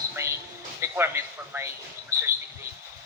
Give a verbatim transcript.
my requirement for my master's degree.